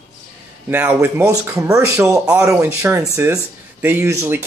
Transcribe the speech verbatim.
Now, with most commercial auto insurances, they usually